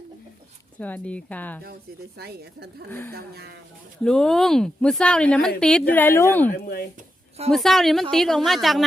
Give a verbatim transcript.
สวัสดีค่ะเจ้าสิได้ใส่ท่านท่านเจ้ายาลุงมือเศร้านี่นะมันติดอยู่ไหนลุงมือเศร้านี่มันติดออกมาจาก